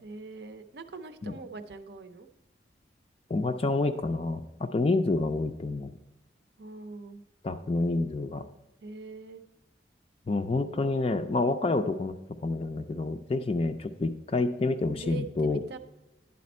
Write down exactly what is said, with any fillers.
えー、中の人もおばちゃんが多いの？おばちゃん多いかな。あと人数が多いと思う。うん、スタッフの人数が。えー、もう本当にね、まあ若い男の人とかもいるんだけど、ぜひね、ちょっと一回行ってみてほしいのと、